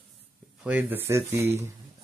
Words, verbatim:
We played the fifty.